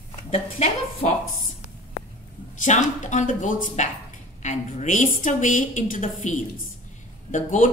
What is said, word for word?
The clever fox jumped on the goat's back and raced away into the fields. The goat